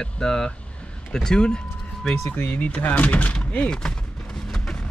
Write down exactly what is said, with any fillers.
the the tune. Basically, you need to have a hey